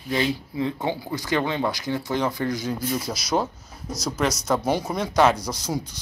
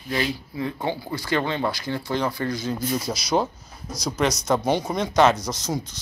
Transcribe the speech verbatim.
E aí, escreva lá embaixo quem foi na Feira de Joinville o que achou. Se o preço tá bom, comentários, assuntos.